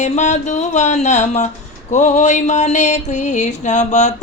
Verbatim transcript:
મધુવનમાં કોઈ મને કૃષ્ણ બતા